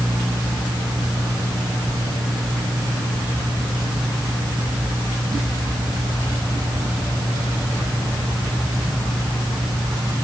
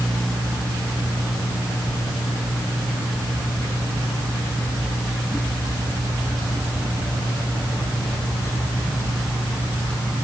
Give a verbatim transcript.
(no speech)